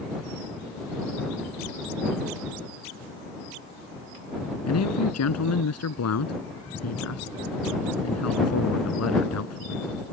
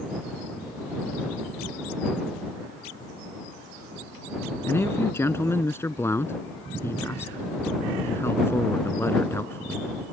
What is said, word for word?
"Any of you gentlemen Mister Blount?" he asked, and held forward a letter doubtfully.